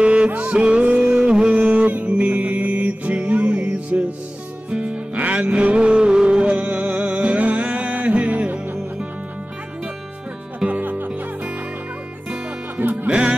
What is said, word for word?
So help me, Jesus, I know what I am. Now